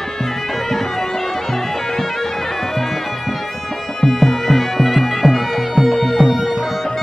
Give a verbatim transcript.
(no speech)